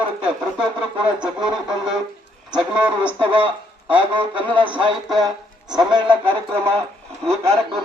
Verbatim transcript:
ಪ್ರತಿಯೊಬ್ಬರು ಕೂಡ ಜಗಳೂರಿಗೆ ಬಂದು ಜಗಳೂರು ಉತ್ಸವ ಹಾಗೂ ಕನ್ನಡ ಸಾಹಿತ್ಯ ಸಮ್ಮೇಳನ ಕಾರ್ಯಕ್ರಮ ಈ ಕಾರ್ಯಕ್ರಮ